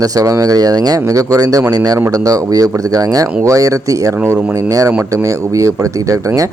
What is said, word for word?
இந்த செலவுமே கிடையாதுங்க. மிக குறைந்த மணி நேரம் மட்டும்தான் உபயோகப்படுத்திக்கிறாங்க. மூவாயிரத்தி இரநூறு மணி நேரம் மட்டுமே உபயோகப்படுத்திக்கிட்டு இருக்கிறாங்க.